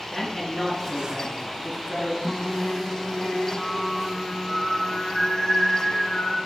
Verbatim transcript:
and cannot say that. It's